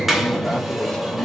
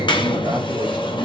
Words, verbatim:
Namorado